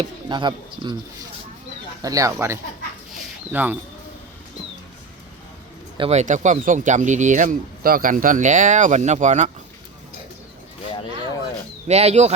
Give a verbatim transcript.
นะครับอืมแล้วบัดนี้พี่น้องจะไว้แต่ความทรงจำดีๆนะต่อกันท่านแล้วบัดนี้นะพอเนาะแวะอยู่